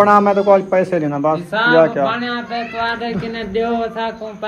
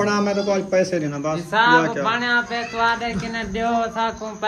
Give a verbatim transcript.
मैं तो कोई पैसे लेना बस क्या क्या